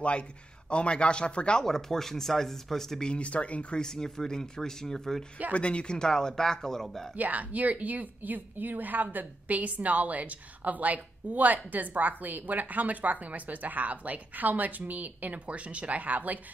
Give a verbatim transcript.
like, oh my gosh, I forgot what a portion size is supposed to be, and you start increasing your food, increasing your food, yeah. but then you can dial it back a little bit. Yeah, you're you you you have the base knowledge of like, what does broccoli, what how much broccoli am I supposed to have? Like, how much meat in a portion should I have? Like,